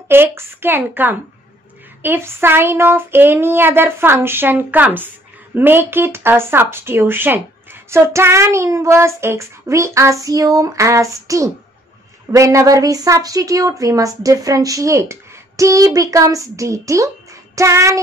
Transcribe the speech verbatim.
x can come. If sign of any other function comes, make it a substitution. So tan inverse x we assume as t. Whenever we substitute, we must differentiate. T becomes dt. Tan